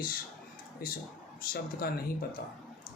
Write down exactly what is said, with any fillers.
इस इस शब्द का नहीं पता।